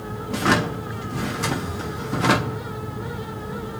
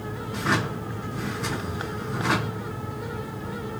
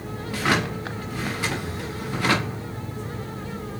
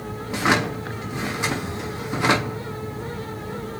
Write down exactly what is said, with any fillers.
(no speech)